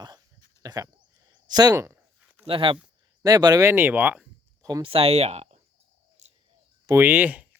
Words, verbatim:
นะครับซึ่งนะครับในบริเวณนี้บ่ผมใส่ปุ๋ย